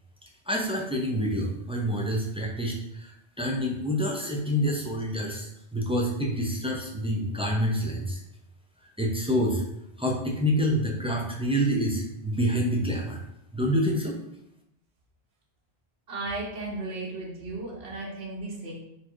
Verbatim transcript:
I saw a training video where models practiced turning without setting their shoulders because it disturbs the garment's lines. It shows how technical the craft really is behind the glamour. Don't you think so? I can relate with you, and I think the same.